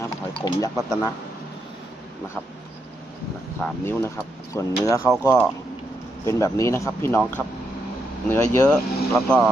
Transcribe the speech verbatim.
หอยขมยักษ์รัตนะนะครับสามนิ้วนะครับส่วนเนื้อเขาก็เป็นแบบนี้นะครับพี่น้องครับเนื้อเยอะแล้วก็